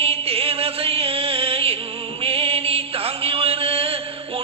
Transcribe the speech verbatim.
தேவசைய